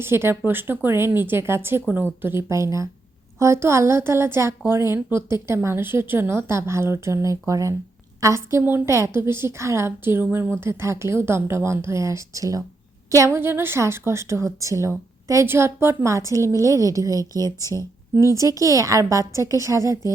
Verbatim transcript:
সেটার প্রশ্ন করে নিজের কাছে কোনো উত্তরই পাই না। হয়তো আল্লাহ তাআলা যা করেন প্রত্যেকটা মানুষের জন্য তা ভালোর জন্যই করেন। আজকে মনটা এত বেশি খারাপ যে রুমের মধ্যে থাকলেও দমটা বন্ধ হয়ে আসছিল, কেমন যেন শ্বাসকষ্ট হচ্ছিল। তাই ঝটপট মা ছেলে মিলে রেডি হয়ে গিয়েছি। নিজেকে আর বাচ্চাকে সাজাতে